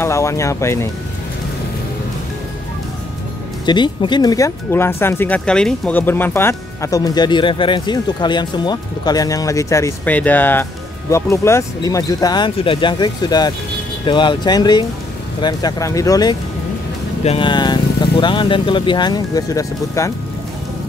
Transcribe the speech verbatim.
lawannya apa ini. Jadi mungkin demikian ulasan singkat kali ini, semoga bermanfaat atau menjadi referensi untuk kalian semua, untuk kalian yang lagi cari sepeda dua puluh plus, lima jutaan, sudah jangkrik, sudah dual chainring, rem cakram hidrolik, dengan kekurangan dan kelebihannya juga sudah sebutkan.